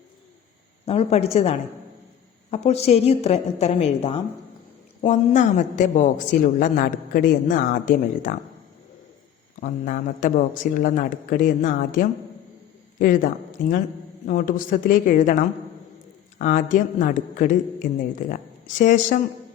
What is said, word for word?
നമ്മൾ പഠിച്ചതാണ്. അപ്പോൾ ശരി ഉത്തര ഉത്തരം എഴുതാം. ഒന്നാമത്തെ ബോക്സിലുള്ള നടുക്കടി എന്ന് ആദ്യം എഴുതാം. ഒന്നാമത്തെ ബോക്സിലുള്ള നടുക്കടി എന്ന് ആദ്യം എഴുതാം. നിങ്ങൾ നോട്ട് പുസ്തകത്തിലേക്ക് എഴുതണം. ആദ്യം നടുക്കട് എന്ന് എഴുതുക. ശേഷം